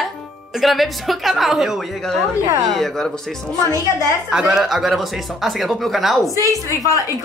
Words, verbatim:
Eu gravei pro seu canal. Eu, e aí galera, Olha. E agora vocês são... Uma amiga dessa, agora, agora vocês são... Ah, você gravou pro meu canal? Sim, você tem que falar...